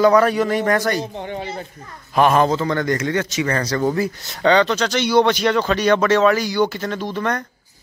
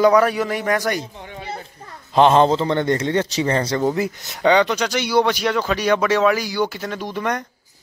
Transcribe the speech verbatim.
लवारा यो नई भैंस आई। हाँ हाँ वो तो मैंने देख ली थी, अच्छी भैंस है वो भी। तो चाचा यो बछिया जो खड़ी है बड़े वाली, यो कितने दूध में?